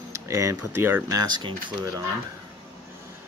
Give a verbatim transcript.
and put the art masking fluid on.